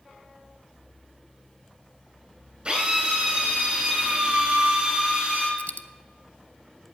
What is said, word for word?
(no speech)